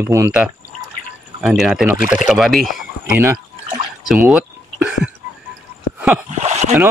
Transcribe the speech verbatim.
pumunta. Ah, hindi natin nakita si Kabady. Ayun na. Sumuot. Ano?